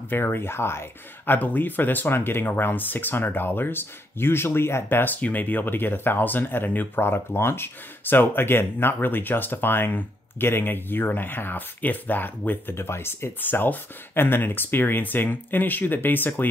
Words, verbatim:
very high. I believe for this one I'm getting around six hundred dollars. Usually at best you may be able to get a thousand at a new product launch. So again, not really justifying getting a year and a half, if that, with the device itself, and then experiencing an issue that basically